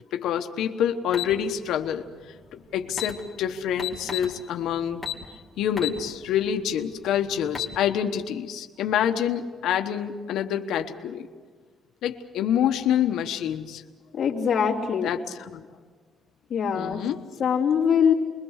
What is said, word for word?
because people already struggle to accept differences among humans, religions, cultures, identities. Imagine adding another category like emotional machines. Exactly. That's. Yeah, Mhm. some will